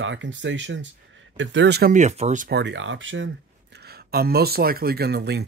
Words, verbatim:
docking stations. If there's going to be a first-party option, I'm most likely going to lean